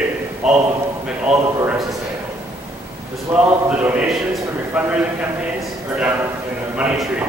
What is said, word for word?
all of the, make all of the programs sustainable. As well, the donations from your fundraising campaigns are down in the money tree